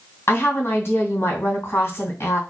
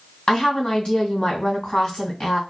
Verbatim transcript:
I have an idea you might run across some ads